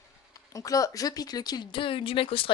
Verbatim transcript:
Donc là, je pique le kill de, du mec australien.